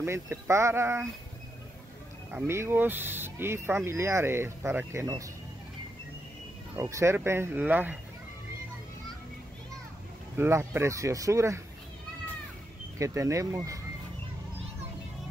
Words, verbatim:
Para amigos y familiares, para que nos observen las las preciosuras que tenemos